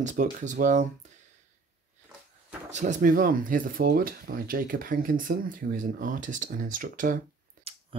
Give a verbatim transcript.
book as well. So let's move on. Here's the foreword by Jacob Hankinson, who is an artist and instructor.